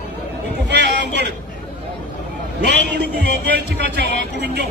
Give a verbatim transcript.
okuva ya ngole lwamulugu ogw'ekika kya waggulu nnyo